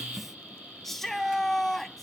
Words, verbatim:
Shit!